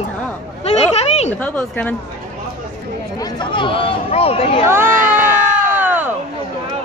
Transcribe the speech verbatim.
Oh. Look, they're oh, coming! The Popo's coming. Oh, there he is. Oh!